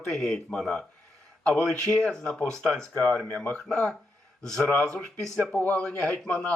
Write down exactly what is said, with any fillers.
гетьмана. А величезна повстанська армія Махна зразу ж після повалення гетьмана